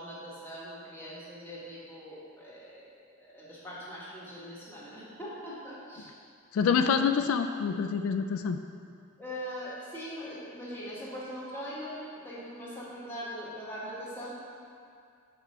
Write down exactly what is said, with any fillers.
natação, crianças é tipo, é é das partes mais felizes da minha semana. Você também faz natação? Também praticas natação? Ah, sim, ma imagina, se aparecer um treino, tenho formação para dar para dar natação.